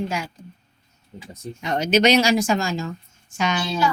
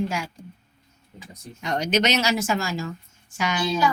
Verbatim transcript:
Dati. Oo, di ba yung ano sa ano? Sa